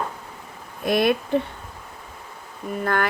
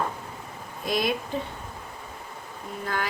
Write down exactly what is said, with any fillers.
eight nine